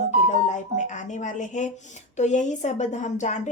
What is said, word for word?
कि love life में आने वाले हैं। तो यही सब हम जान रहे